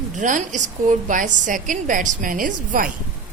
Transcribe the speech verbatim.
Run scored by second batsman is Y.